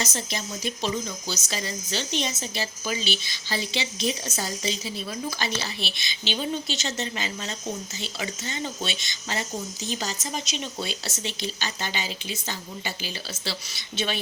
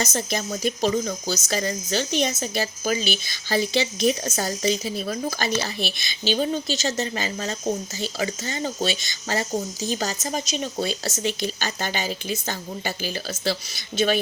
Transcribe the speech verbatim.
या सगळ्यामध्ये पडू नकोस, कारण जर ती या सगळ्यात पडली, हलक्यात घेत असाल तर इथे निवडणूक आली आहे. निवडणुकीच्या दरम्यान मला कोणताही अडथळा नकोय, मला कोणतीही बाचाबाची नकोय असं देखील आता डायरेक्टली सांगून टाकलेलं असतं. जेव्हा